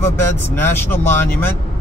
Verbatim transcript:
Bed's National Monument.